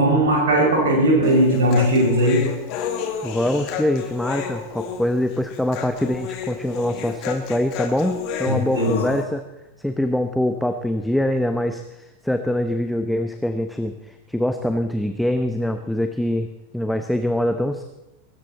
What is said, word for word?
Vamos marcar aí qualquer dia pra gente dar umas dicas aí. Vamos, que a gente marca. Qualquer coisa, depois que acabar a partida, a gente continua o nosso assunto aí, tá bom? Então, uma boa conversa. Sempre bom pôr o papo em dia, né? Ainda mais tratando de videogames, que a gente que gosta muito de games, né? Uma coisa que não vai ser de uma moda tão